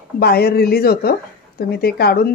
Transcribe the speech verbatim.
बाहेर रिलीज होतं, तर मी ते काढून